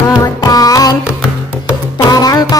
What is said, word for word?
hutan. Barang